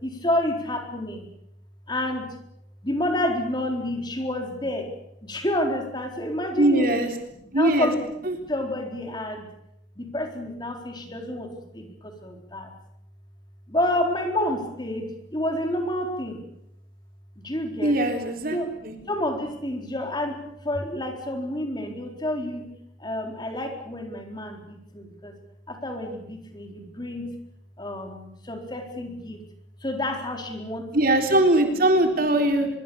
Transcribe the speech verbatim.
He saw it happening, and the mother did not leave. She was there. Do you understand? So imagine if Yes. now Yes. coming to somebody and the person is now saying she doesn't want to stay because of that. But my mom stayed. It was a normal thing. Do you get? Yes, So exactly. some of these things, you and for like some women, they'll tell you, um, I like when my man beats me because after when he beats me, he brings um some certain gift. So that's how she wants it Yeah, to some be. will some will tell you